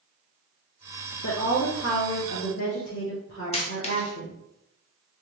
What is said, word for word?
But all the powers of the vegetative part are active.